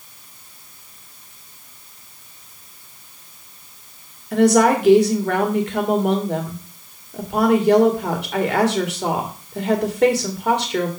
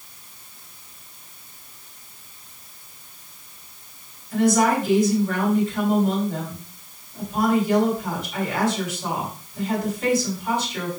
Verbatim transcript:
And as I, gazing round me, come among them, upon a yellow pouch I azure saw, that had the face and posture of